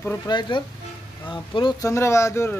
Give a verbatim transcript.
proprietor pro चंद्रबहादुर